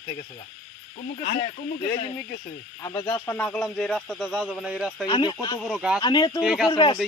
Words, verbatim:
গেছে গা কুমু গেছে কুমু গেছে এই মি গেছে আমরা যাস না করলাম যে রাস্তাটা যা যাবে না এই রাস্তা এই কত বড় গাছ আমি তো করবে